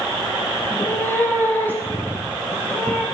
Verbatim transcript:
(no speech)